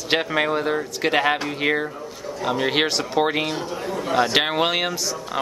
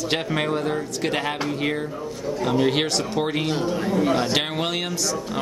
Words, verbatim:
Jeff Mayweather, it's good to have you here. Um, you're here supporting uh, Deron Williams.